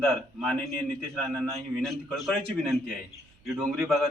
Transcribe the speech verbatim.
माननीय नितेश राणेंना ही विनंती, कळकळीची विनंती आहे की डोंगरी भागात